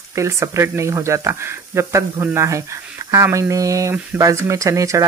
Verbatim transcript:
तेल सेपरेट नहीं हो जाता जब तक भुनना है। हाँ, मैंने बाजू में चने चढ़ा